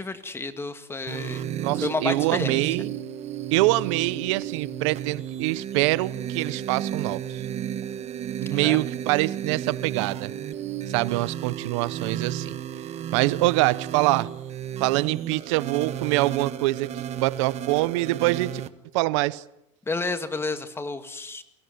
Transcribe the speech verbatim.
divertido, foi, Nossa, foi uma baita eu amei, eu amei e assim, pretendo e espero que eles façam novos. Meio é. que parece nessa pegada, sabe, umas continuações assim. Mas, ô Gá, te falar, falando em pizza, vou comer alguma coisa aqui que bateu a fome e depois a gente fala mais. Beleza, beleza, falou.